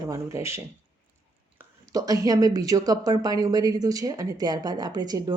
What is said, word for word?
કરવાનું રહેશે. તો અહીંયા મેં બીજો કપ પણ પાણી ઉમેરી લીધું છે અને ત્યારબાદ આપણે જે